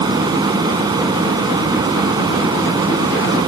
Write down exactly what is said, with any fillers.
(no speech)